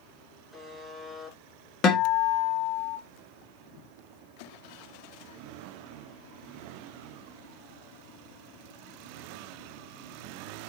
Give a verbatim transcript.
(no speech)